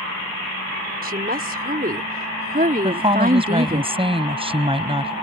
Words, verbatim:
She must hurry. Hurry and Her father find was right David. in saying that she might not